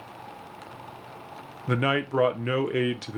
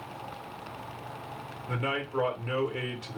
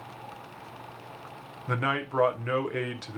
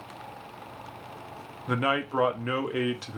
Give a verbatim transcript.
The night brought no aid to the